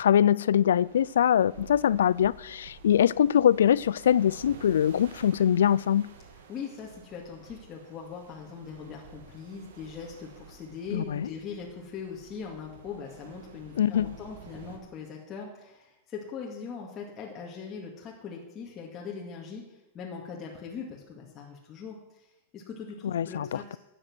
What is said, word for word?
Travailler notre solidarité, ça, heu, ça, ça me parle bien et est-ce qu'on peut repérer sur scène des signes que le groupe fonctionne bien ensemble? Oui, ça, si tu es attentif, tu vas pouvoir voir par exemple des regards complices, des gestes pour s'aider ou Ouais. des rires étouffés aussi en impro, bah, ça montre une vraie Mmh. entente finalement entre les acteurs. Cette cohésion, en fait, aide à gérer le trac collectif et à garder l'énergie, même en cas d'imprévu, parce que bah, ça arrive toujours. Est-ce que toi, tu trouves Ouais, que c'est le trac important.